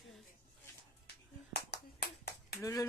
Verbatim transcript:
Le, le,